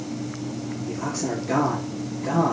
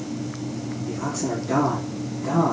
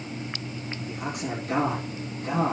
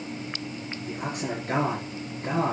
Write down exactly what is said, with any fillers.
The oxen are gone, gone.